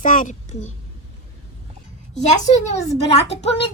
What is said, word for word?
серпні. Я сьогодні буду збирати помідори.